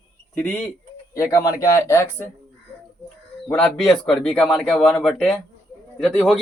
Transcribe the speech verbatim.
Three ए का मान क्या है एक्स गुना बी स्क्वायर, बी का मान क्या है वन बटे, हो गया।